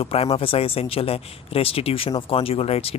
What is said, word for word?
तो prima facie essential है restitution of conjugal rights की